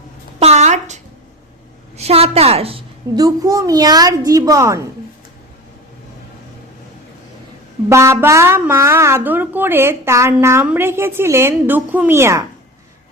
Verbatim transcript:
পাঠ সাতাশ, দুখু মিয়ার জীবন। বাবা মা আদর করে তার নাম রেখেছিলেন দুখু মিয়া।